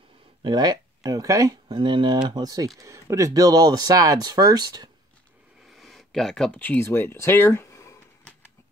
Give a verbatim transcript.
Look at that. Okay, and then uh, let's see. We'll just build all the sides first. Got a couple cheese wedges here.